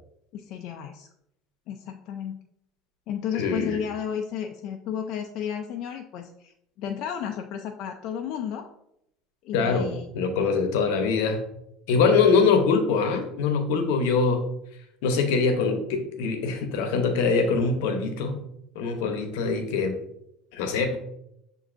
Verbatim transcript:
y se lleva eso. Exactamente. Entonces, pues, el día Eh de hoy se se tuvo que despedir al señor y, pues, de entrada una sorpresa para todo mundo, Claro, y lo conoces de toda la vida. Igual no no no lo culpo, ¿ah? No lo culpo, yo no sé qué haría con que que trabajando cada día con un polvito, con un polvito ahí que, no sé.